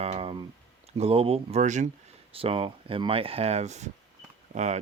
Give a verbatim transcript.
um, global version, so it might have uh,